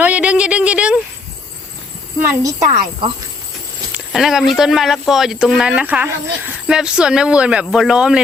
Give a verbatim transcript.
โอ้ยอย่าดึงอย่าดึงอย่าดึงมันที่ตายก็แล้วก็มีต้นมะละกออยู่ตรงนั้นนะคะแบบสวนแม่เวิร์นแบบโบล้อมเลย